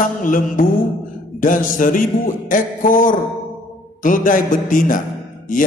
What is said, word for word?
lembu dan seribu ekor keledai betina.